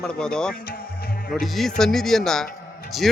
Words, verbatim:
ಮಾಡ್ಬೋದು ನೋಡಿ. ಈ ಸನ್ನಿಧಿಯನ್ನ